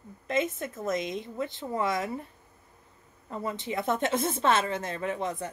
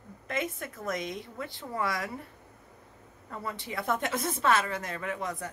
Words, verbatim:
basically which one I want to, I thought that was a spider in there, but it wasn't.